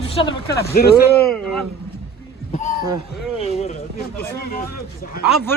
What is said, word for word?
بتكلم